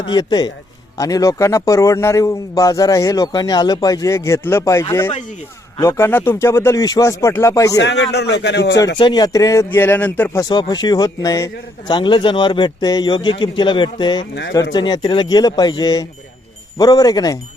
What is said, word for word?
येते आणि लोकांना परवडणारी बाजार आहे, लोकांनी आलं पाहिजे, घेतलं पाहिजे, लोकांना तुमच्याबद्दल विश्वास पटला पाहिजे. चडचण यात्रेत गेल्यानंतर फसवाफसवी होत नाही, चांगलं जनावर भेटते, योग्य किमतीला भेटते. चडचण यात्रेला गेलं पाहिजे, बरोबर आहे की नाही?